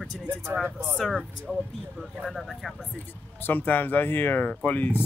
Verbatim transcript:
opportunity to have served our people in another capacity. Sometimes I hear police